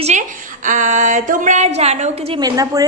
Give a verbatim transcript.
যে তোমরা জানো কি যে মেদিনীপুরে